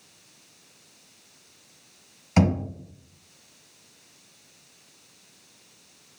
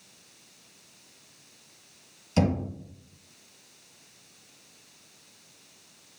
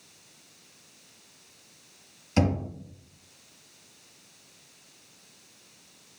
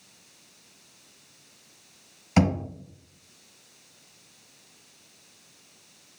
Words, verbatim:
(no speech)